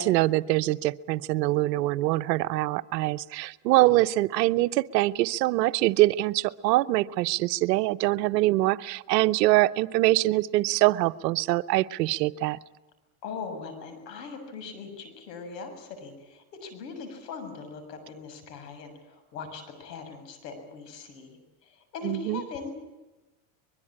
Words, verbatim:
To know that there's a difference in the lunar one won't hurt our eyes. Well, listen, I need to thank you so much. You did answer all of my questions today. I don't have any more, and your information has been so helpful, so I appreciate that. Oh, well, and I appreciate your curiosity. It's really fun to look up in the sky and watch the patterns that we see. And if you Mhm. have any